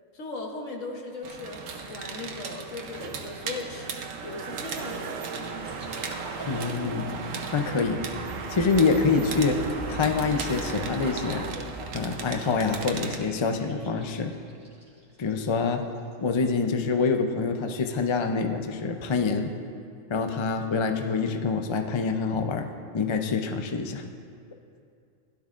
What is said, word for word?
所以我后面都是就是玩那个就是那个 Switch， 实际上。嗯，那可以。其实你也可以去开发一些其他的一些呃爱好呀，或者一些消遣的方式。比如说，我最近就是我有个朋友，他去参加了那个就是攀岩，然后他回来之后一直跟我说，哎，攀岩很好玩，你应该去尝试一下。